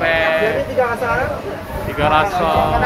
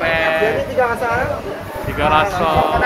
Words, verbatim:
Ini tiga rasa. Tiga rasa.